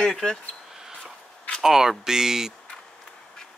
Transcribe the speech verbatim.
Hey, Chris. R B